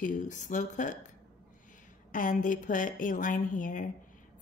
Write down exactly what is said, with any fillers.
to slow cook. And they put a line here